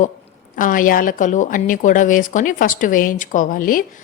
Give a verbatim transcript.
యాలకలు అన్నీ కూడా వేసుకొని ఫస్ట్ వేయించుకోవాలి.